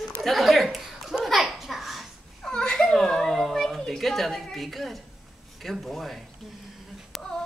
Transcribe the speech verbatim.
Tell here. Oh my gosh. Oh, be good, Dudley. Be good. Good boy.